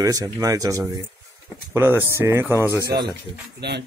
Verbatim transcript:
Sen ne yapacağız? Burada sizin kanalınızda